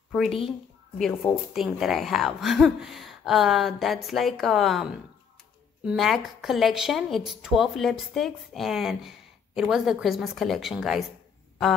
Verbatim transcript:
pretty beautiful thing that I have. uh, that's like um, MAC collection. It's twelve lipsticks, and it was the Christmas collection, guys.